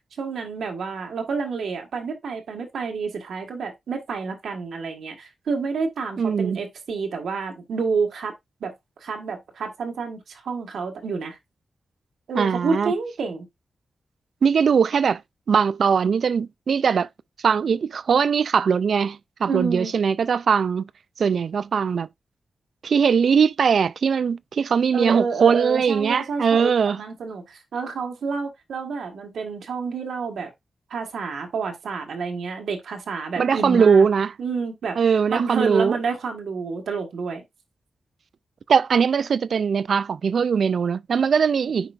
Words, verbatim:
ช่วงนั้นแบบว่าเราก็ลังเลอะไปไม่ไปไปไม่ไปดีสุดท้ายก็แบบไม่ไปแล้วกันอะไรเงี้ยคือไม่ได้ตามเขาเป็น อืม เอฟ ซี แต่ว่าดูคัดแบบคัดแบบคัดสั้นๆช่องเขาอยู่นะเอออ่เขาพูดเก่งาเก่งนี่ก็ดูแค่แบบบางตอนนี่จะนี่จะแบบฟังอีกเพราะว่านี่ขับรถไงขับอืรถเยอะใช่ไหมมก็จะฟังส่วนใหญ่ก็ฟังแบบที่เฮนรี่ที่แปดที่มันที่เขามีเออเมียหกคเออเออเออนอะไรอย่างเงี้ยใช่ใช่ใช่เออใช่ตอนนั้นสนุกแล้วเขาเล่าแล้วแบบมันเป็นช่องที่เล่าแบบภาษาประวัติศาสตร์อะไรเงี้ยเด็กภาษาแบบอิไม่ได้ความรู้นมากนะอืมแบบเออไม่มันเพลินได้ความรู้ แล้วมันได้ความรู้ตลกด้วยแต่อันนี้มันคือจะเป็นในพาร์ทของ People You May Know เนอะแล้วมันก็จะมีอีก